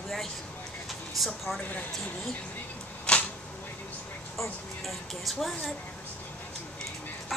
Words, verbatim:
We are so part of our T V. Oh, and guess what?